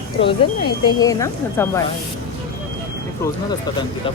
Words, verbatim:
frozen नाही ते हे ना सांबार फ्रोझनच असतात